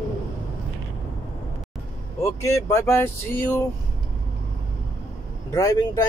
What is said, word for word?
Okay, bye bye, see you. Driving time.